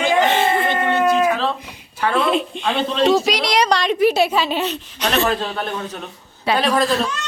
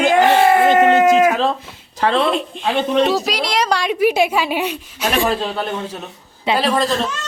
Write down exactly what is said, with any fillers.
টুপি নিয়ে মারপিট এখানে। তাহলে ঘরে চলো, তাহলে ঘরে চলো, তাহলে ঘরে চলো।